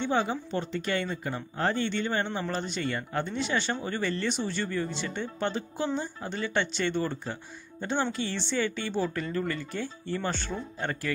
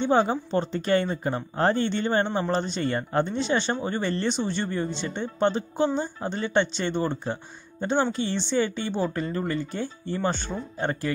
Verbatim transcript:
ഈ ഭാഗം പുറത്തേക്കായി നിൽക്കണം. ആ രീതിയിൽ വേണം നമ്മളത് ചെയ്യാൻ. അതിനുശേഷം ഒരു വലിയ സൂചി ഉപയോഗിച്ചിട്ട് പതുക്കൊന്ന് അതിൽ ടച്ച് ചെയ്ത് കൊടുക്കുക. എന്നിട്ട് നമുക്ക് ഈസി ആയിട്ട് ഈ ബോട്ടിലിൻ്റെ ഉള്ളിലേക്ക് ഈ മഷ്റൂം ഇറക്കി